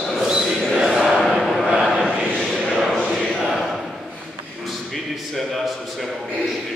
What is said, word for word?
Uspidi se nas u svemu